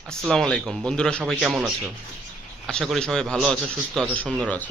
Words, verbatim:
আসসালামু আলাইকুম বন্ধুরা, সবাই কেমন আছো? আশা করি সবাই ভালো আছো, সুস্থ আছো, সুন্দর আছো।